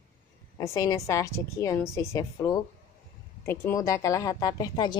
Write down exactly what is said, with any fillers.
Vai sair nessa arte aqui, ó, não sei se é flor. Tem que mudar, que ela já tá apertadinha.